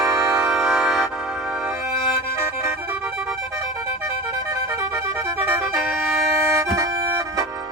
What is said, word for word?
(no speech)